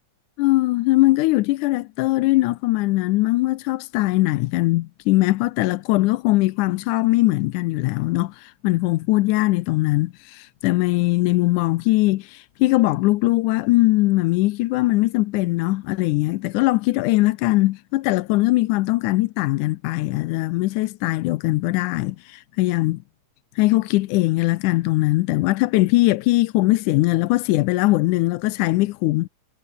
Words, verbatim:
เออแล้วมันก็อยู่ที่คาแรคเตอร์ด้วยเนาะประมาณนั้นมั้งว่าชอบสไตล์ไหนกันจริงไหมเพราะแต่ละคนก็คงมีความชอบไม่เหมือนกันอยู่แล้วเนาะมันคงพูดยากในตรงนั้นแต่ในในมุมมองพี่พี่ก็บอกลูกๆว่าอืมแบบนี้คิดว่ามันไม่จำเป็นเนาะอะไรอย่างเงี้ยแต่ก็ลองคิดเอาเองละกันเพราะแต่ละคนก็มีความต้องการที่ต่างกันไปอาจจะไม่ใช่สไตล์เดียวกันก็ได้พยายามให้เขาคิดเองกันละกันตรงนั้นแต่ว่าถ้าเป็นพี่อะพี่คงไม่เสียเงินแล้วเพราะเสียไปแล้วหนหนึ่งแล้วก็ใช้ไม่คุ้ม